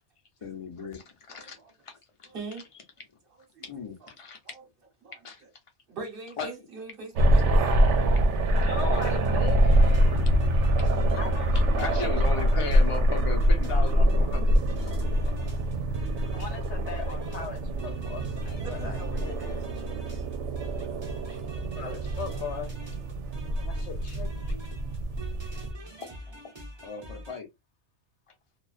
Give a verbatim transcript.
Sending me bread. Hmm? Mm. Bro, you ain't face, you ain't face my back. That shit was only paying motherfucker fifty dollars off the month. I wanted to put that on college football. College football. That shit tricky. Uh, for the fight.